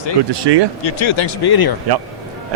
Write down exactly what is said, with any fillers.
Good to see you. You too. Thanks for being here. Yep.